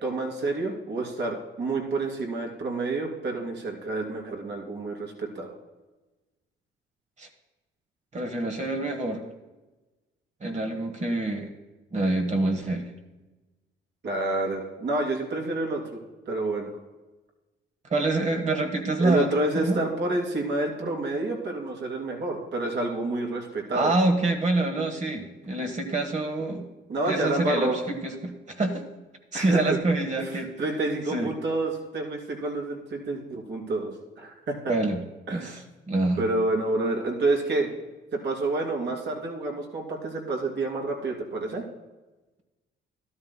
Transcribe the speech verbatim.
toma en serio o estar muy por encima del promedio, pero ni cerca del mejor en algo muy respetado? Prefiero ser el mejor en algo que nadie toma en serio. Claro. No, yo sí prefiero el otro, pero bueno. ¿Cuál es? Eh, ¿Me repites El la... otro es estar ¿Cómo? por encima del promedio, pero no ser el mejor, pero es algo muy respetado. Ah, ok, bueno, no, sí. En este caso, No, ya esa la sería la opción que embarró. escogí. Sí, ya la escogí ya que... treinta y cinco Sí. punto dos, te fuiste con los de treinta y cinco punto dos. Bueno, pues nada. Pero bueno, brother. Entonces, ¿qué? ¿Te pasó? Bueno, más tarde jugamos como para que se pase el día más rápido, ¿te parece?